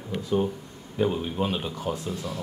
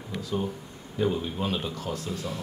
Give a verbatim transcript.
So that will be one of the causes of